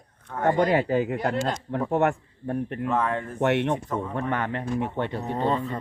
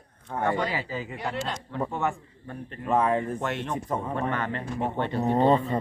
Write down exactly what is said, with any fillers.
เอาบ่แน่ใจคือกันครับมันเพราะว่ามันเป็นควายยกสูงมันมาไหมมันมีควายถึงที่ตัว